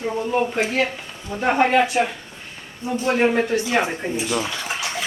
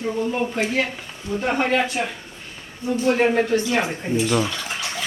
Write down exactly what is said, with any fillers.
Мікроволновка є, вода гаряча, ну бойлер ми то зняли, звісно. Да.